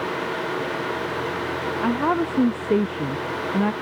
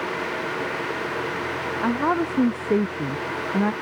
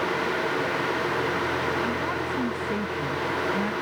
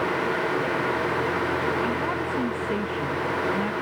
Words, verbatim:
I have a sensation, and I